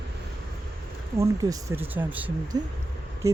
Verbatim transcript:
Onu göstereceğim şimdi.